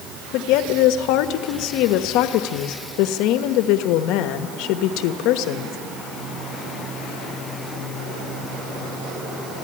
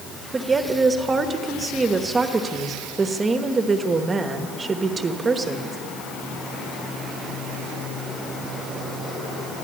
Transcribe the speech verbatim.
But yet it is hard to conceive that Socrates, the same individual man, should be two persons.